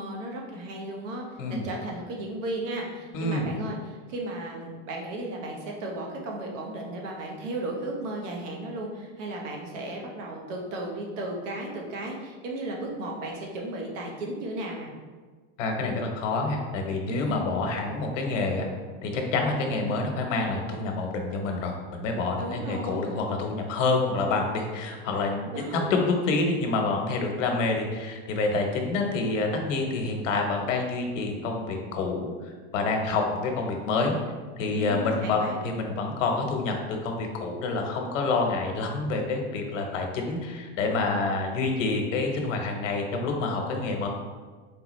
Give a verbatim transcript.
Ờ, nó rất là hay luôn á, để trở Ừm. thành một cái diễn viên ha. Nhưng mà Ừm. bạn ơi, khi mà bạn nghĩ đi là bạn sẽ từ bỏ cái công việc ổn định để mà bạn theo đuổi cái ước mơ dài hạn đó luôn? Hay là bạn sẽ bắt đầu từ từ đi, từ cái, từ cái, giống như là bước một bạn sẽ chuẩn bị tài chính như thế nào nè? À, cái này rất là khó nha, tại vì nếu mà Ừm, bỏ hẳn một cái nghề á, thì chắc chắn là cái nghề mới nó phải mang lại thu nhập ổn định cho mình rồi, mình mới bỏ được cái đúng nghề cũ được, rồi, hoặc là thu nhập hơn hoặc là bằng đi, hoặc là ít thấp đó, chút chút tí đi, nhưng mà vẫn theo được cái đam mê đi. Thì về tài chính á, thì, à, tất nhiên thì hiện tại vẫn đang duy trì công việc cũ và đang học một cái công việc mới, thì, à, ừm, mình hay vẫn quá, thì mình vẫn còn có thu nhập từ công việc cũ nên là không có lo ngại lắm về cái việc là tài chính để mà duy trì cái sinh hoạt hàng ngày trong lúc mà học cái nghề mới.